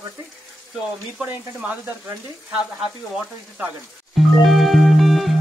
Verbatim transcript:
కాబట్టి సో మీరు కూడా ఏంటంటే మాధవ్ దగ్గరికి రండి, హ్యాపీగా వాటర్ అయితే తాగండి.